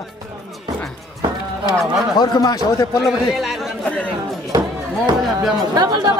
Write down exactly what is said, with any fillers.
अर्को मास हो त्यो पल्लोपट्टि